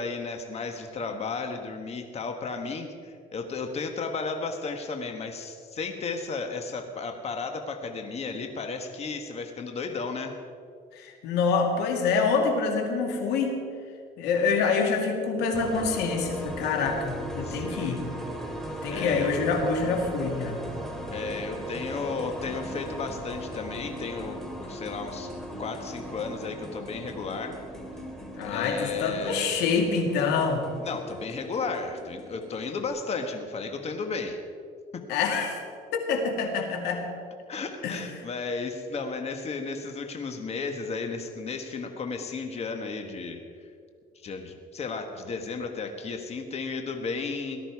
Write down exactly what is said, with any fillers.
aí, né, mais de trabalho, dormir e tal, para mim, eu, eu tenho trabalhado bastante também, mas sem ter essa, essa parada para academia ali, parece que você vai ficando doidão, né? No, pois é, ontem, por exemplo, não fui. Eu, eu, já, eu já fico com o peso na consciência. Falei, caraca, eu tenho que ir. Tem que ir aí, hoje eu já, hoje eu já fui. Já. É, eu tenho, tenho feito bastante também, tenho, sei lá, uns quatro, cinco anos aí que eu tô bem regular. Ah, então você tá no shape então. Não, tô bem regular. Eu tô indo bastante, não falei que eu tô indo bem. Mas, não, mas nesse, nesses últimos meses aí, nesse, nesse comecinho de ano aí, de, de, de, sei lá, de dezembro até aqui, assim, tenho ido bem,